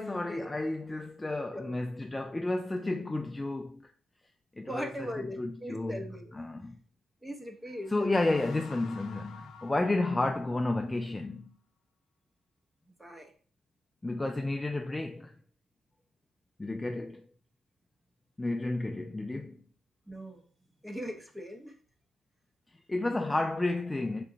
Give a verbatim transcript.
Sorry, I just uh, messed it up. It was such a good joke. It was What such a was it? good Please tell joke. me. Uh, Please repeat. so yeah, yeah, yeah. This one, this one. This one. Why did Hart go on a vacation? Why? Because he needed a break. Did you get it? No, you didn't get it. Did you? No. Can you explain? It was a heartbreak thing.